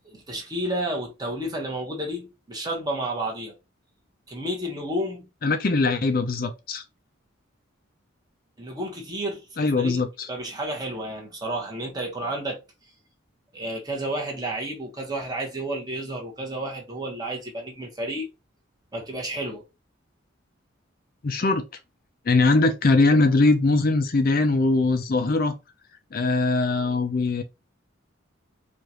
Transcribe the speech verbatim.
التشكيله والتوليفه اللي موجوده دي مش راكبه مع بعضيها. كميه النجوم، اماكن اللعيبه بالظبط، النجوم كتير في ايوه الفريق، بالظبط. فمش حاجه حلوه يعني بصراحه ان انت يكون عندك آه، كذا واحد لعيب وكذا واحد عايز هو اللي يظهر وكذا واحد هو اللي عايز يبقى نجم الفريق، ما بتبقاش حلوه. مش شرط، يعني عندك ريال مدريد موسم زيدان والظاهره، آه